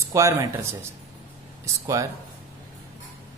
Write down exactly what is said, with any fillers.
square matrices, square